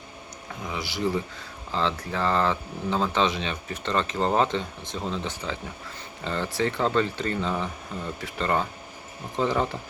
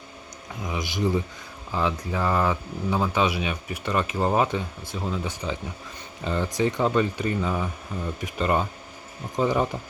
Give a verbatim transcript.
жили, а для навантаження в півтора кіловата цього недостатньо. Цей кабель три на півтора квадрата